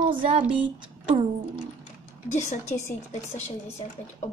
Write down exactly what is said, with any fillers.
zabít. Pum. desať tisíc päťstošesťdesiatpäť